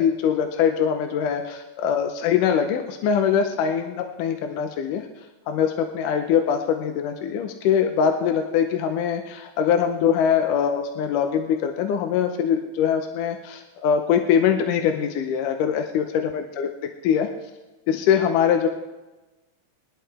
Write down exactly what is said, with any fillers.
जो वेबसाइट जो हमें जो है अ, सही ना लगे, उसमें हमें जो है साइन अप नहीं करना चाहिए। हमें उसमें अपनी आईडी और पासवर्ड नहीं देना चाहिए। उसके बाद मुझे लगता है कि हमें अगर हम जो है अ, उसमें लॉगिन भी करते हैं तो हमें फिर जो है उसमें अ, कोई पेमेंट नहीं करनी चाहिए, अगर ऐसी वेबसाइट हमें द दिखती है। इससे हमारे जो